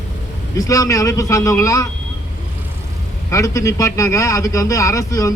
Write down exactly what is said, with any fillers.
இஸ்லாமிய அமைப்பு சார்ந்தவங்களாம் தடுத்து நிப்பாட்டினாங்க. அதுக்கு வந்து அரசு வந்து